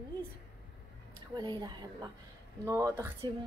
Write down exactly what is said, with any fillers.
ولا اله الا الله. نوض اختي